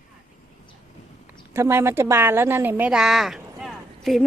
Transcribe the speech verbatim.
ทำไมมันจะบานแล้วนั่นนี่แม่ดา